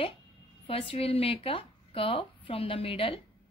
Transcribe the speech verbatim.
First we will make a curve from the middle.